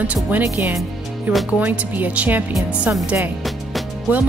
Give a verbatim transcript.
to win again. You are going to be a champion someday. Will